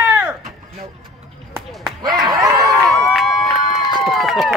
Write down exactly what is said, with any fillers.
Nope. Yeah.